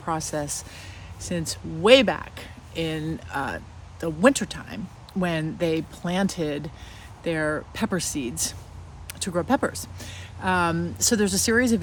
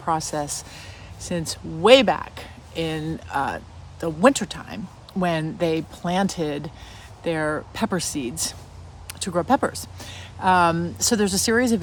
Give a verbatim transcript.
process since way back in uh, the wintertime when they planted their pepper seeds to grow peppers. Um, so there's a series of